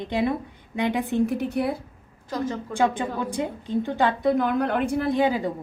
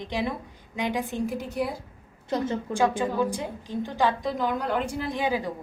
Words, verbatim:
কেন না এটা সিনথেটিক হেয়ার, চকচক চকচক করছে, কিন্তু তার তো নর্মাল অরিজিনাল হেয়ারে দেবো।